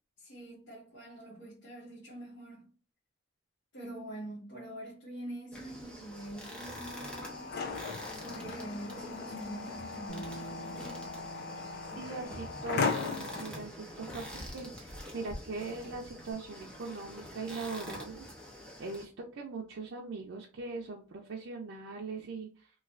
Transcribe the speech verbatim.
Sí, tal cual, no lo pudiste haber dicho mejor. Pero bueno, por ahora estoy en esa y estoy intentando sobrellevar esta situación que está pasando. Y así todo, y así toca porque mira que la situación económica y laboral, he visto que muchos amigos que son profesionales y